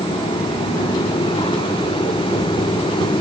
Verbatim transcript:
(no speech)